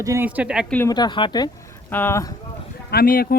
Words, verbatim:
State এক kilometre হাঁটে। আমি এখন